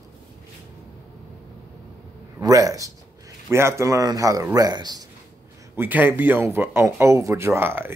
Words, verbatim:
Rest. We have to learn how to rest. We can't be over on overdrive.